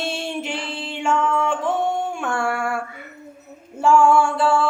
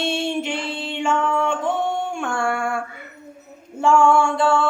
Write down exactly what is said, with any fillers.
Inji lo gu ma lo go